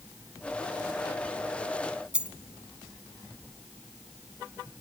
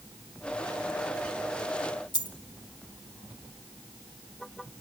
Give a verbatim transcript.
(no speech)